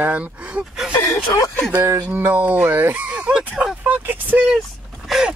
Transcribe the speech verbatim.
man. There's no way. What the fuck is this?